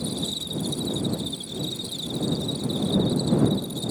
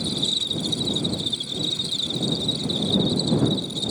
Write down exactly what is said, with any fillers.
(no speech)